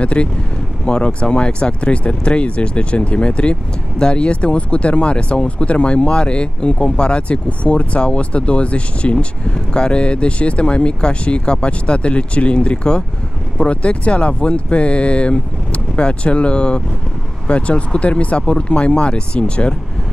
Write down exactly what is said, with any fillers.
mă rog, sau mai exact trei sute treizeci de centimetri, dar este un scuter mare sau un scuter mai mare în comparație cu Forza o sută douăzeci și cinci, care, deși este mai mic ca și capacitate cilindrică, protecția la vânt pe, pe, acel, pe acel scuter mi s-a părut mai mare, sincer.